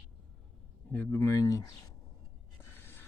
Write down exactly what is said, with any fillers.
Я думаю, ні.